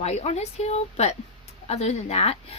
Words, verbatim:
bite on his tail, but other than that,